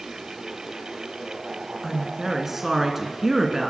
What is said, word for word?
I'm very sorry to hear about